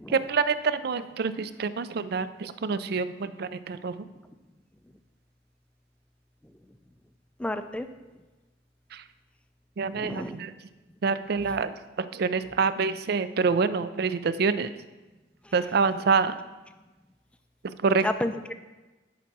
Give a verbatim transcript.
¿Qué planeta de nuestro sistema solar es conocido como el planeta rojo? Marte. Ya me dejaste darte las opciones A, B y C, pero bueno, felicitaciones. Estás avanzada. Es Ah, correcto. pensé que